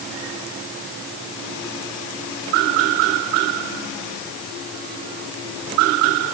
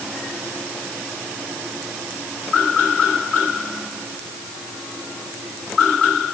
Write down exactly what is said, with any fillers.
(no speech)